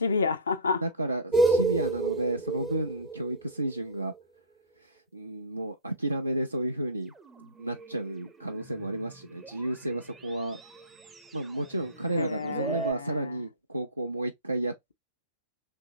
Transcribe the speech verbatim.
シビアだからシビアなので、その分教育水準が、うん、もう諦めでそういう風になっちゃう可能性もありますしね。自由性はそこは、まあ、もちろん彼らが望めばさらに高校をもう一回や